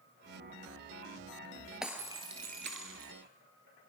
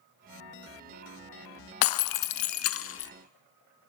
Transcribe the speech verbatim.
(no speech)